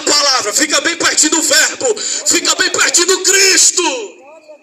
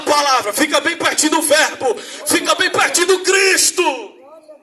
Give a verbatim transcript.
palavra, fica bem pertinho do verbo, fica bem pertinho do Cristo.